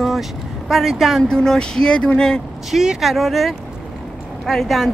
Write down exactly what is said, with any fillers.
برای دندوناش یه دونه چی قراره؟ برای دندون